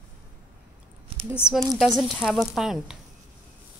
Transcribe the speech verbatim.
This one doesn't have a pant.